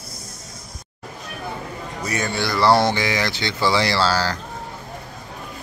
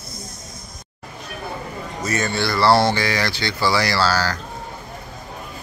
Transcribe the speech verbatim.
We in this long ass Chick-fil-A line.